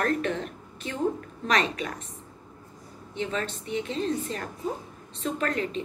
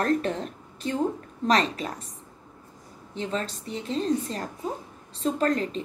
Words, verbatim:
Walter cute my class। ये words दिए गए हैं, इनसे आपको सुपरलेटिव